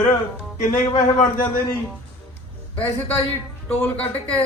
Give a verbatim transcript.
ਫਿਰ ਕਿੰਨੇ ਕੁ ਪੈਸੇ ਬਣ ਜਾਂਦੇ ਨੇ? ਪੈਸੇ ਤਾਂ ਜੀ ਟੋਲ ਕੱਢ ਕੇ